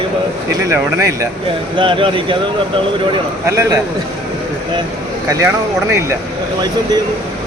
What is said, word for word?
ഇല്ലില്ല, ഉടനെ ഇല്ല. ഇതാരും അറിയിക്കാതെ നടത്താനുള്ള പരിപാടിയാണോ? അല്ലല്ല, കല്യാണം ഉടനെ ഇല്ല.